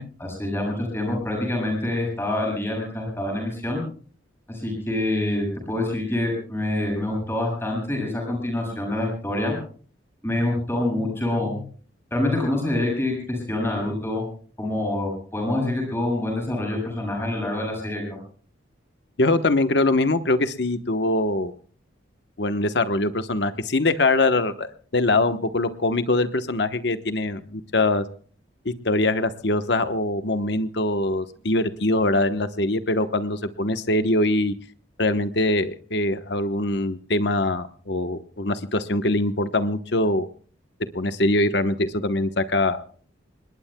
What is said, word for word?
Hace ya muchos tiempos, prácticamente estaba al día mientras estaba en emisión, así que te puedo decir que me, me gustó bastante esa continuación de la historia. Me gustó mucho realmente cómo se ve que creció Naruto, como podemos decir que tuvo un buen desarrollo de personaje a lo largo de la serie, creo. Yo también creo lo mismo, creo que sí tuvo buen desarrollo de personaje, sin dejar de lado un poco lo cómico del personaje que tiene muchas historias graciosas o momentos divertidos, ¿verdad? En la serie, pero cuando se pone serio y realmente eh, algún tema o una situación que le importa mucho, se pone serio y realmente eso también saca